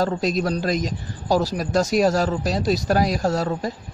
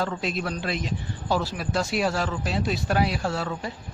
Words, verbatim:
रुपये की बन रही है और उसमें दस ही हज़ार रुपये हैं, तो इस तरह एक हज़ार रुपये